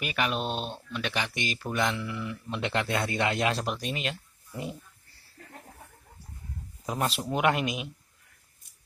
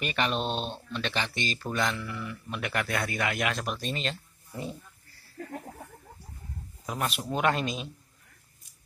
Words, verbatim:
Tapi kalau mendekati bulan, mendekati hari raya seperti ini ya, ini termasuk murah ini.